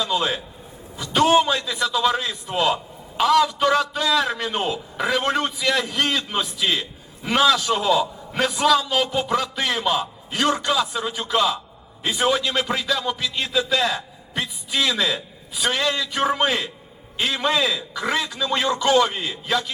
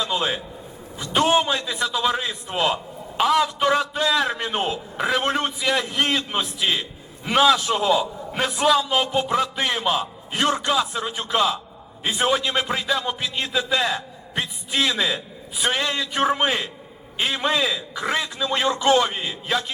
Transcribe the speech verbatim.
Вдумайтеся, товариство, автора терміну «Революція Гідності», нашого незламного побратима Юрка Сиротюка. І сьогодні ми прийдемо під І Те Те, під стіни цієї тюрми, і ми крикнемо Юркові, як і